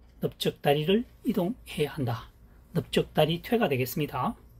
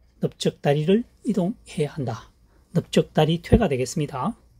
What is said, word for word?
넓적다리를 이동해야 한다. 넓적다리 퇴가 되겠습니다.